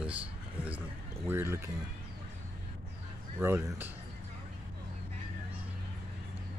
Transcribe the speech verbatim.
There's, there's a weird looking rodent.